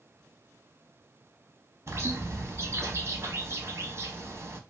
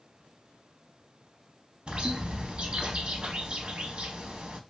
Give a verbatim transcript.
(no speech)